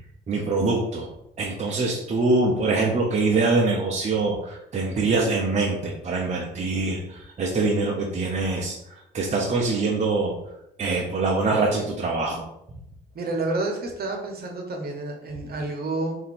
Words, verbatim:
mi producto. Entonces tú, por ejemplo, ¿qué idea de negocio tendrías en mente para invertir este dinero que tienes, que estás consiguiendo eh, por la buena racha en tu trabajo? Mira, la verdad es que estaba pensando también en, en algo